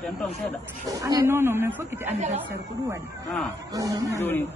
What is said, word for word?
Ano non non, mais faut que tu anniversaire pour lui. Ah,